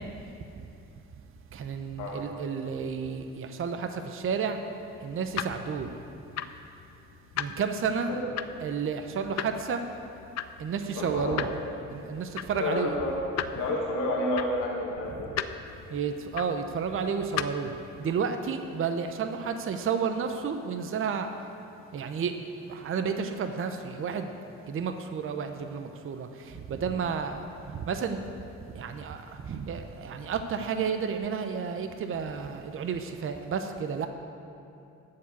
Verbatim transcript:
كان اللي يحصل له حادثه في الشارع الناس يساعدوه. من كام سنه اللي يحصل له حادثه الناس يصوروه، الناس تتفرج عليه يتف... اه يتفرجوا عليه ويصوروه. دلوقتي بقى اللي يحصل له حادثه يصور نفسه وينزلها. يعني انا بقيت اشوفها بنفسي، واحد ايديه مكسوره، واحد رجله مكسوره، بدل ما مثلا يعني يعني اكتر حاجه يقدر يعملها هي يكتب ادعوا لي بالشفاء بس كده، لا